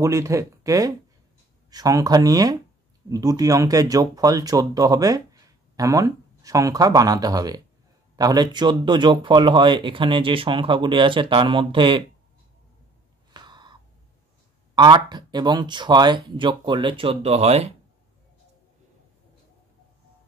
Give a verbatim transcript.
গুলি থেকে সংখ্যা নিয়ে দুটি অঙ্কের যোগফল চোদ্দ হবে এমন সংখ্যা বানাতে হবে। তাহলে চোদ্দ যোগফল হয় এখানে যে সংখ্যাগুলি আছে তার মধ্যে আট এবং ছয় যোগ করলে চোদ্দ হয়।